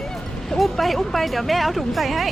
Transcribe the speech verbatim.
อุ้มไปอุ้มไปเดี๋ยวแม่เอาถุงใส่ให้